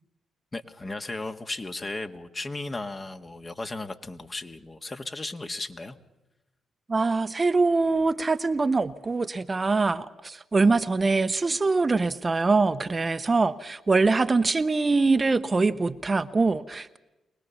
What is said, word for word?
네, 안녕하세요. 혹시 요새 뭐 취미나 뭐 여가 생활 같은 거 혹시 뭐 새로 찾으신 거 있으신가요? 아, 새로 찾은 건 없고, 제가 얼마 전에 수술을 했어요. 그래서 원래 하던 취미를 거의 못하고,